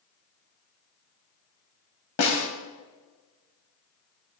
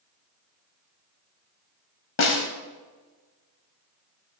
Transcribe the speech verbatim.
(no speech)